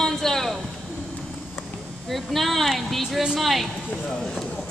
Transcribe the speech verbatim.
Alonzo. Group nine, Deidre and Mike.